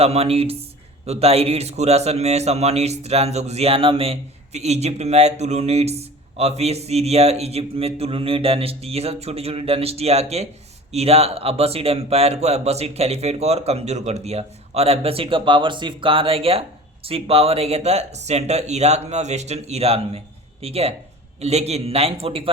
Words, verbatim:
समनिड्स, तो ताइरिड्स खुरासन में, समनिड्स ट्रांसोक्सियाना में, फिर इजिप्ट में आए तुलुनिड्स, और फिर सीरिया इजिप्ट में तुलुनिड डायनेस्टी। ये सब छोटी छोटी डायनेस्टी आके ईरा अब्बासिड एम्पायर को, अब्बासिड खलीफेट को और कमज़ोर कर दिया। और अब्बासिड का पावर सिर्फ कहाँ रह गया, सिर्फ पावर रह गया था सेंट्रल इराक में और वेस्टर्न ईरान में, ठीक है। लेकिन नाइन फोर्टी फाइव